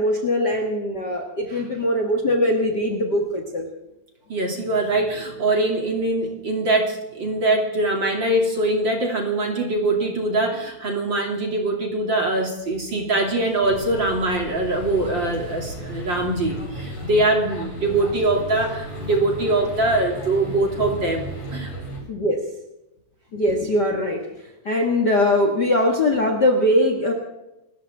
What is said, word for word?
emotional, and uh, it will be more emotional when we read the book itself. Yes, you are right. Or in in in, in that in that Ramayana, it's showing that Hanumanji devotee to the Hanumanji devotee to the uh, Si- Sita ji, and also Ramayana, uh, wo, uh, uh, Ram ji. They are devotee of the devotee of the both of them. Yes, yes, you are right. And uh, we also love the way. Uh,